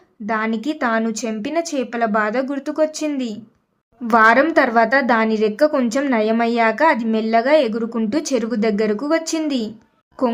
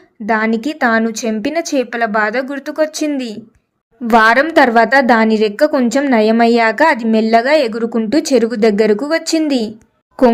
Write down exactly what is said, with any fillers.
దానికి తాను చెంపిన చేపల బాధ గుర్తుకొచ్చింది. వారం తర్వాత దాని రెక్క కొంచెం నయమయ్యాక అది మెల్లగా ఎగురుకుంటూ చెరువు దగ్గరకు వచ్చింది.